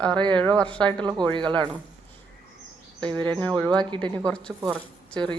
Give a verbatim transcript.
ആറ് ഏഴോ വർഷമായിട്ടുള്ള കോഴികളാണ്. അപ്പോൾ ഇവരെന്നെ ഒഴിവാക്കിയിട്ട് ഇനി കുറച്ച് കുറച്ച് ചെറിയ